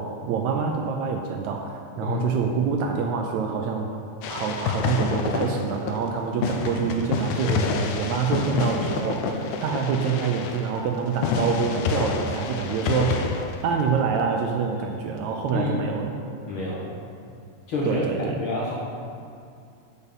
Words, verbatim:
我妈妈的爸爸有见到，然后就是我姑姑打电话说好像好好像姐姐怀什么，然后他们就赶过去去见到这个人。我妈说见到的时候，她还会睁开眼睛，然后跟他们打招呼，笑着，就感觉说啊你们来了，就是那种感觉。然后后面就没有了，没有，就对感觉啊。